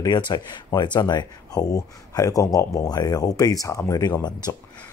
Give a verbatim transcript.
呢一切，我哋真係好係一個噩夢，係好悲慘嘅呢個民族。